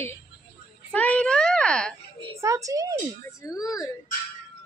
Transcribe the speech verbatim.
साइरा सचिन हजुर